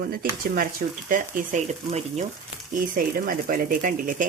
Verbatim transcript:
ഒന്ന് തിരിച്ചും മറിച്ചു വിട്ടിട്ട് ഈ സൈഡ് മൊരിഞ്ഞു, ഈ സൈഡും അതുപോലെ ദേ കണ്ടില്ലേ